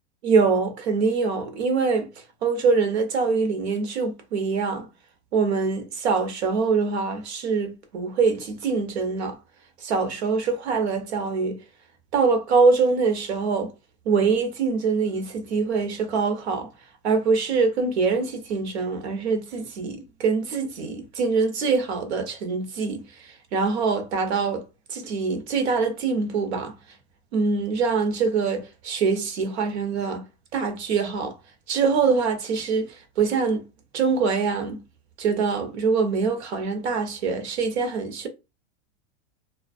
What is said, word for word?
有，肯定有，因为欧洲人的教育理念就不一样。我们小时候的话是不会去竞争的，小时候是快乐教育。到了高中的时候，唯一竞争的一次机会是高考，而不是跟别人去竞争，而是自己跟自己竞争最好的成绩，然后达到自己最大的进步吧。嗯，让这个学习画上个大句号。之后的话，其实不像中国一样，觉得如果没有考上大学是一件很羞